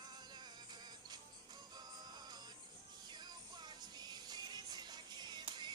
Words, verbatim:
(no speech)